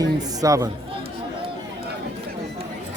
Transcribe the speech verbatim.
seven.